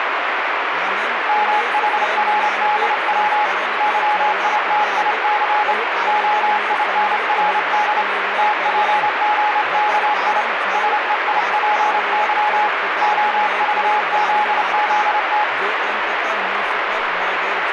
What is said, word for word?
आनंद उन्नैस सए निनानबेक संस्करणकेँ छोड़लाक बाद एहि आयोजनमे सम्मिलित होयबाक निर्णय कयलनि, जकर कारण छल कास्पारोवक सङ्ग खिताबी मैच लेल जारी वार्ता जे अन्ततः निष्फल भऽ गेल छल।